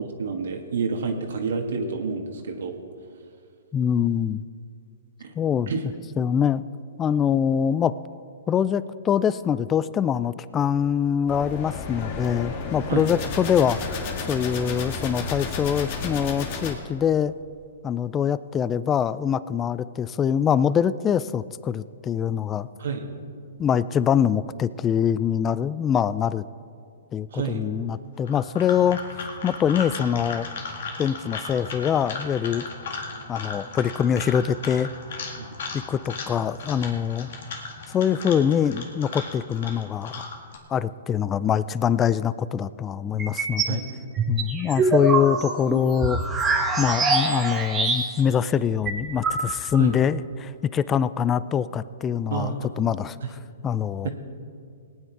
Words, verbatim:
なんで言える範囲って限られていると思うんですけど。うん、そうですよね。あの、まあ、プロジェクトですので、どうしてもあの期間がありますので、まあ、プロジェクトでは、そういうその対象の地域で、あの、どうやってやればうまく回るっていう、そういう、まあ、モデルケースを作るっていうのが、はい。まあ、一番の目的になる、まあ、なるっていうことはい。になって、まあ、それをもとに、その、現地の政府がより、あの、取り組みを広げていくとか、あの、そういうふうに残っていくものがあるっていうのが、まあ、一番大事なことだとは思いますので、はい。うん、まあ、そういうところを、まあ、あの、目指せるように、まあ、ちょっと進はい。んでいけたのかな、どうかっていうのは、ちょっとあまだ、あの、あ。